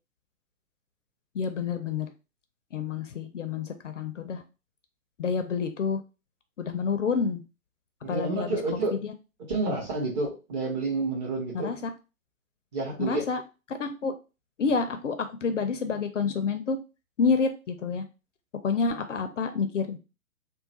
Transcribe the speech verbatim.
Iya bener-bener. Emang sih zaman sekarang tuh dah daya beli tuh udah menurun. Iya, Apalagi emang habis Ucu, Ucu, COVID ya. Ucu ngerasa gitu daya beli menurun gitu. Ngerasa, Jahat duit. ngerasa. Kan aku, iya aku aku pribadi sebagai konsumen tuh ngirit gitu ya. Pokoknya apa-apa mikir